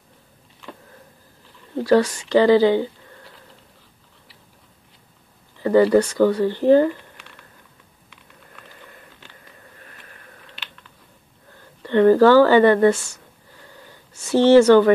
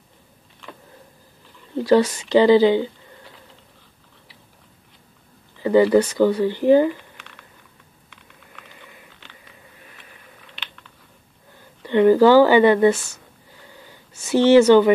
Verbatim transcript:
You just get it in. And then this goes in here. There we go. And then this C is over